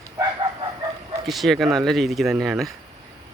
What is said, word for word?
കൃഷിയൊക്കെ നല്ല രീതിക്ക് തന്നെയാണ്